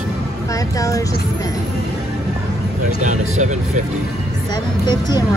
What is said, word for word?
Five dollars a spin. Goes down to seven fifty. Seven fifty, and we're